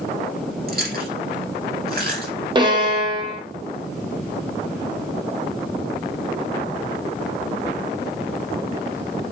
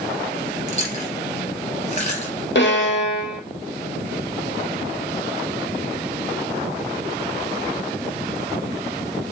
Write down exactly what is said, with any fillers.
(no speech)